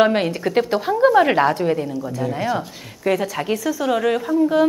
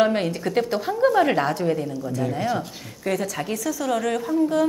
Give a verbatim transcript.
그러면 이제 그때부터 황금알을 낳아줘야 되는 거잖아요. 네, 그렇죠. 그래서 자기 스스로를 황금